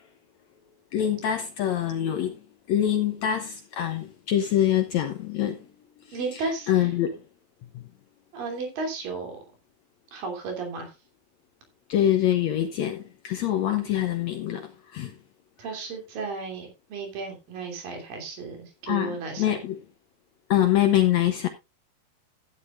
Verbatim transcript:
lintas 的有一 lintas 啊，就是要讲有 lintas 嗯呃 lintas 有好喝的吗？对对对，有一间，可是我忘记它的名了。它是在 Maybank 那一 side 还是 Gilman 那一 side？ 嗯 Maybank 那一 side。